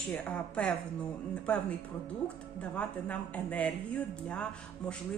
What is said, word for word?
певну, певний продукт давати нам енергію для можливості